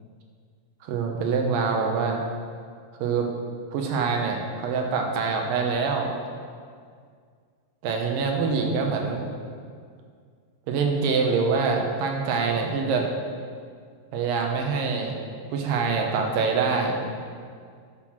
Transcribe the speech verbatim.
คือมันเป็นเรื่องราวแบบว่าคือผู้ชายเนี่ยเขาจะตัดไตออกได้แล้วแต่ทีเนี้ยผู้หญิงก็เหมือนไปเล่นเกมหรือว่าตั้งใจเนี่ยที่จะพยายามไม่ให้ผู้ชายอะตามใจได้